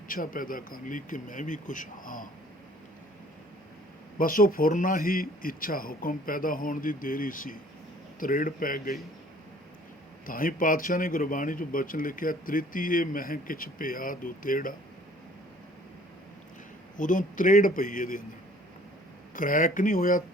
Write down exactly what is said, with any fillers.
ਇੱਛਾ ਪੈਦਾ ਕਰ ਲਈ ਕਿ ਮੈਂ ਵੀ ਕੁਛ ਹਾਂ। ਬਸ ਉਹ ਫੁਰਨਾ ਹੀ ਇੱਛਾ ਹੁਕਮ ਪੈਦਾ ਹੋਣ ਦੀ ਦੇਰੀ ਸੀ, ਤਰੇੜ ਪੈ ਗਈ। ਤਾਂ ਹੀ ਪਾਤਸ਼ਾਹ ਨੇ ਗੁਰਬਾਣੀ 'ਚ ਬਚਨ ਲਿਖਿਆ, ਤ੍ਰਿਤੀਏ ਮਹਿ ਕਿਛ ਭਿਆ ਦੋ ਤੇੜਾ। ਉਦੋਂ ਤਰੇੜ ਪਈ ਇਹਦੇ ਅੰਦਰ, ਕਰੈਕ ਨਹੀਂ ਹੋਇਆ,